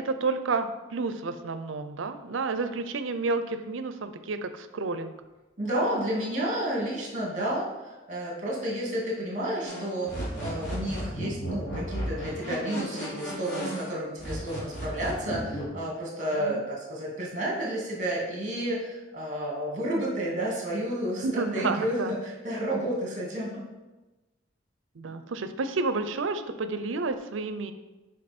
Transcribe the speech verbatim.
это только плюс в основном, да? Да, за исключением мелких минусов, такие как скроллинг. Да, для меня лично да. Э, просто если ты понимаешь, что, э, у них есть, ну, какие-то для тебя минусы или стороны, с которыми тебе сложно справляться, а, просто, как сказать, признай это для себя и, а, выработай, да, свою Да, стратегию, да. да, работы с этим. Да. Слушай, спасибо большое, что поделилась своими